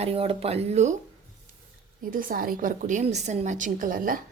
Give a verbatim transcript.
சாரியோட பல்லு. இது சாரிக்கு வரக்கூடிய மிஸ் அண்ட் மேட்சிங் கலரில்